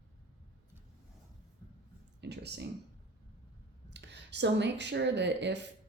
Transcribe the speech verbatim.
Interesting. So make sure that if